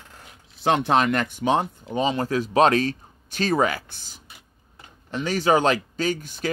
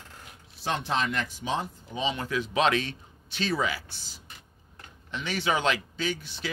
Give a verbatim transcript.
sometime next month, along with his buddy T-Rex. And these are like big scale